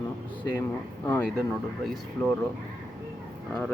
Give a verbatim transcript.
same ಹಾಂ ಇದೆ ನೋಡು ರೈಸ್ ಫ್ಲೋರು